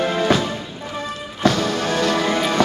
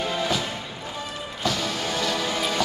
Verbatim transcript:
(no speech)